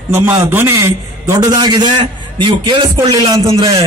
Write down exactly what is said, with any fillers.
ನಮ್ಮ ಧ್ವನಿ ದೊಡ್ಡದಾಗಿದೆ, ನೀವು ಕೇಳಿಸ್ಕೊಳ್ಳಿಲ್ಲ ಅಂತಂದ್ರೆ